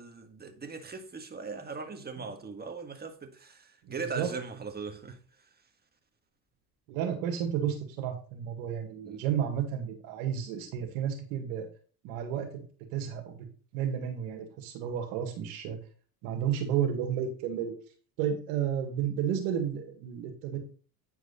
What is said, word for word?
الدنيا تخف شويه هروح الجيم على طول، اول ما خفت جريت على بالظبط. الجيم على طول. لا لا، كويس انت دوست بصراحه في الموضوع. يعني الجيم عامه بيبقى عايز استياء، في ناس كتير ب... مع الوقت بتزهق وبتمل منه، يعني بتحس ان هو خلاص مش ما عندهمش باور اللي هم يكملوا. طيب آه بال- بالنسبه لل... للتمرين